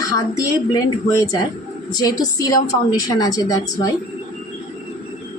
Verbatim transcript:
হাত দিয়ে ব্লেন্ড হয়ে যায়, যেহেতু সিরাম ফাউন্ডেশন আছে দ্যাটস ওয়াই।